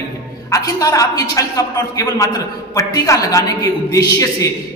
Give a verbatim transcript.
आखिरकार आप ये छल कपट और केवल मात्र पट्टिका लगाने के उद्देश्य से